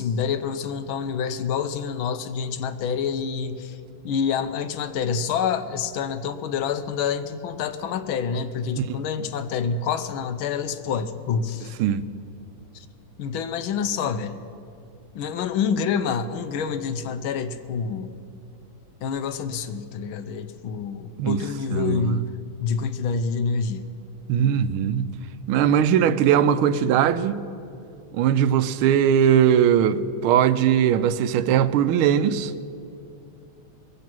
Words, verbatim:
Daria para você montar um universo igualzinho ao nosso de antimatéria e, e a antimatéria só se torna tão poderosa quando ela entra em contato com a matéria, né? Porque tipo, quando a antimatéria encosta na matéria, ela explode. Sim. Então imagina só, velho. Mano, um grama, um grama de antimatéria é tipo... É um negócio absurdo, tá ligado? É tipo outro nível de quantidade de energia. Uhum. Imagina criar uma quantidade onde você pode abastecer a Terra por milênios